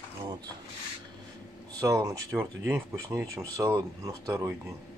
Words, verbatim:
Вот. Сало на четвертый день вкуснее, чем сало на второй день.